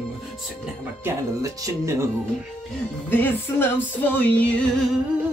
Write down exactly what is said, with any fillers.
So now I gotta let you know this love's for you.